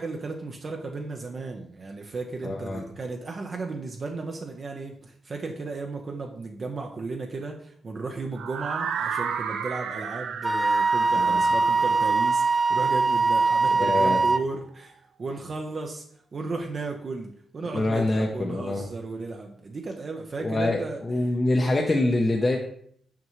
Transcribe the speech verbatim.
اللي كانت مشتركه بينا زمان، يعني فاكر انت اه كانت احلى حاجه بالنسبه لنا مثلا يعني ايه؟ فاكر كده ايام ما كنا بنتجمع كلنا كده ونروح يوم الجمعه عشان كنا بنلعب العاب آه، كونكر، كان اسمها كونكر تاريس، ونروح جايب نحضر كام ياه دور ونخلص ونروح ناكل ونقعد ونقعد نضحك ناكل اه ونهزر ونلعب. دي كانت ايام، فاكر و- انت؟ ومن الحاجات اللي اللي ضايقت